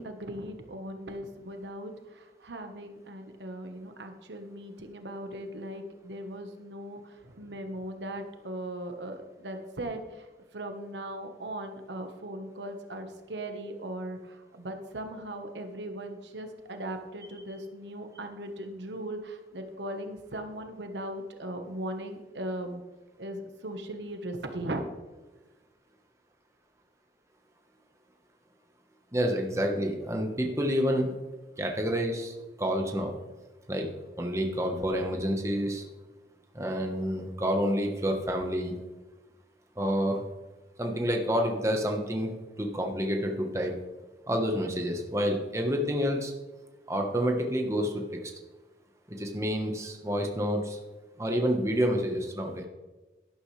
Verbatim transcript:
agreed on this without having an uh, you know actual meeting about it. Like there was no memo that uh, uh, that said from now on uh, phone calls are scary, or but somehow everyone just adapted to this new unwritten rule that calling someone without uh, warning um, is socially risky. Yes, exactly. And people even categorize calls now, like only call for emergencies and call only if your family, or something like call if there's something too complicated to type, all those messages, while everything else automatically goes to text, which is memes, voice notes, or even video messages nowadays.